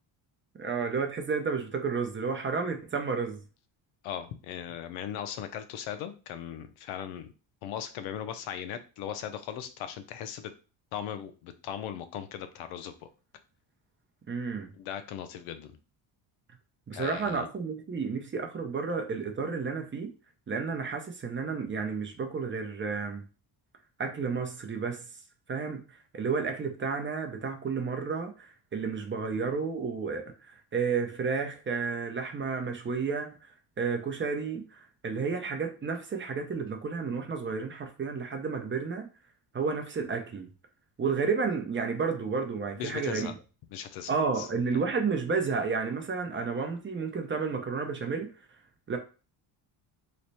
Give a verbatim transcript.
اه، اللي هو تحس ان انت مش بتاكل رز، اللي هو حرام يتسمى رز. اه يعني مع ان اصلا اكلته ساده كان فعلا. هم اصلا كانوا بيعملوا بس عينات اللي هو ساده خالص عشان تحس بالطعم بالطعم والمقام كده بتاع الرز في بقك. امم. ده كان لطيف جدا. بصراحة أنا آه. أصلا نفسي نفسي أخرج بره الإطار اللي أنا فيه، لأن أنا حاسس إن أنا يعني مش باكل غير آم، أكل مصري بس، فاهم؟ اللي هو الأكل بتاعنا بتاع كل مرة، اللي مش بغيره و... آه، فراخ، آه، لحمة مشوية، آه، كشري، اللي هي الحاجات، نفس الحاجات اللي بناكلها من واحنا صغيرين حرفيا لحد ما كبرنا، هو نفس الأكل. والغريبة يعني برضو برضو يعني في مش حاجة غريبة، بتزهق مش هتزهق. اه، ان الواحد مش بزهق. يعني مثلا انا مامتي ممكن تعمل مكرونه بشاميل، لا